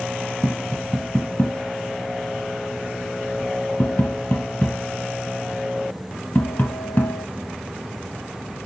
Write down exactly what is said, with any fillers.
(no speech)